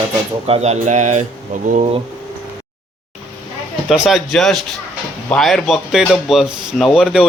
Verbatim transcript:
आता झोका चाललाय बघू. तसा जस्ट बाहेर बघतोय तर बस नवरदेव